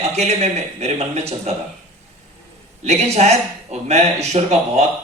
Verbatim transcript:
अकेले में मेरे मन में चलता था, लेकिन शायद मैं ईश्वर का बहुत